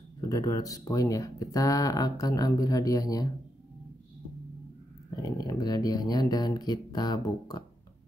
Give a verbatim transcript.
Sudah dua ratus poin ya. Kita akan ambil hadiahnya. Nah, ini ambil hadiahnya dan kita buka.